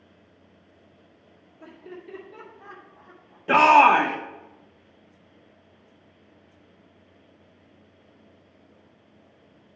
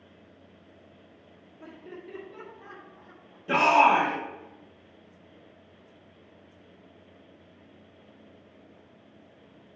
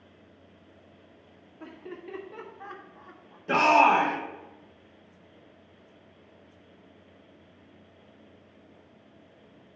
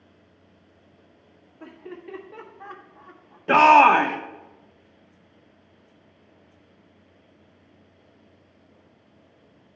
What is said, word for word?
Die!